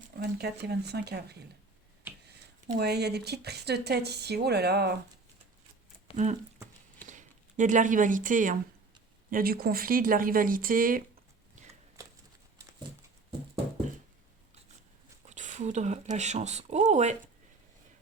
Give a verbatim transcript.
vingt-quatre et vingt-cinq avril. Ouais, il y a des petites prises de tête ici. Oh là là. Mm. Il y a de la rivalité. Hein. Il y a du conflit, de la rivalité. Coup de foudre, la chance. Oh ouais.